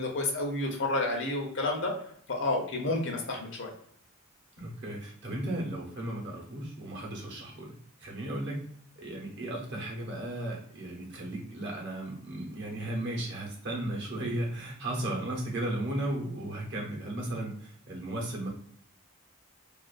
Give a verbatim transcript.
ده كويس أوي واتفرّج عليه والكلام ده، فآه أوكي ممكن أستحمل شوية. أوكي. طب أنت لو فيلم ما تعرفوش وما حدش رشحه لك، خلّيني أقول لك يعني إيه أكتر حاجة بقى يعني تخلّيك لأ أنا م يعني ها ماشي هاستنى شوية، هاعصر على نفسي كده ليمونة و وهاكمّل، هل مثلًا الممثل